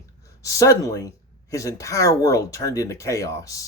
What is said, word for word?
Suddenly, his entire world turned into chaos.